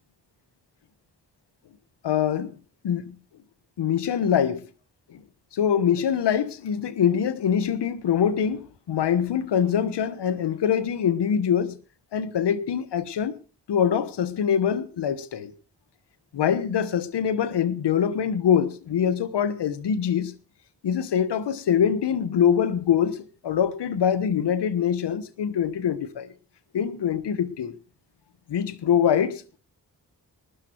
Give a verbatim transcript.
Uh, l- Mission Life. So, Mission Lives is the India's initiative promoting mindful consumption and encouraging individuals and collecting action to adopt sustainable lifestyle. While the Sustainable En- Development Goals, we also called S D Gs, is a set of a seventeen global goals adopted by the United Nations in twenty twenty-five in twenty fifteen, which provides